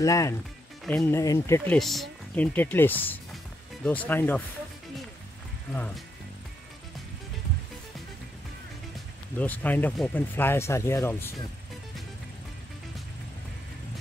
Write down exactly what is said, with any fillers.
land in in Titlis, in Titlis, those kind of uh, those kind of open flyers are here also.